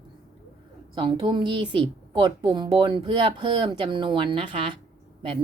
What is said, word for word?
สองทุ่มยี่สิบกดปุ่มบนเพื่อเพิ่มจำนวนนะคะ